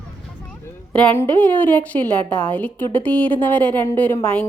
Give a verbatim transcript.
രണ്ടുപേരും ഒരു രക്ഷയില്ല കേട്ടോ. ലിക്വിഡ് തീരുന്നവരെ രണ്ടുപേരും ഭയങ്കര